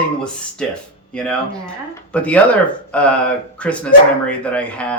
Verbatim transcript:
thing was stiff, you know? Yeah. But the other uh, Christmas memory that I had